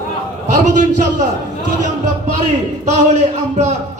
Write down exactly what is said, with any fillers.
পারবো তো ইনশাআল্লাহ। যদি আমরা পারি তাহলে আমরা